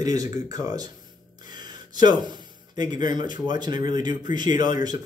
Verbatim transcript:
it is a good cause. So thank you very much for watching. I really do appreciate all your support.